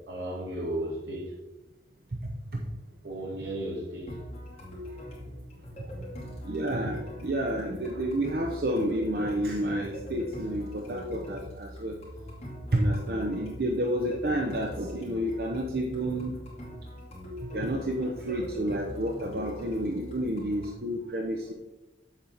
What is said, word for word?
along your stage or near your stage. Yeah, yeah. The, the, we have some in my in my state, you know, in Port Harcourt as, as well. You understand? If there, there was a time that you know you cannot even you are not even free to like walk about, you know, even in the school premises.